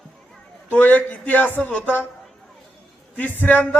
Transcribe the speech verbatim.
तो एक इतिहासच होता. तिसऱ्यांदा